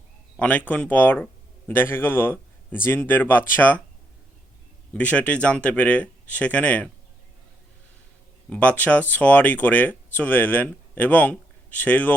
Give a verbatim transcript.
অনেকক্ষণ পর দেখা গেল জিনদের বাদশাহ বিষয়টি জানতে পেরে সেখানে বাদশাহ সওয়ারি করে চলে এলেন এবং সেই লোক